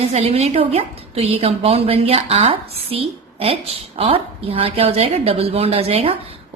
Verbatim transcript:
eliminate हो गया तो ये कंपाउंड बन गया आर सी एच और यहाँ क्या हो जाएगा, डबल बॉन्ड आ जाएगा